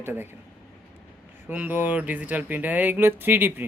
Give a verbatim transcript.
এটা দেখেন সুন্দর ডিজিটাল প্রিন্ট, এগুলো থ্রি ডি প্রিন্ট।